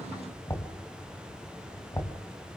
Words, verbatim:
(no speech)